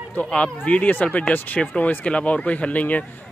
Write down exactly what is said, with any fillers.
तो आप we D S L पे जस्ट शिफ्ट हो, इसके अलावा और कोई हल नहीं है।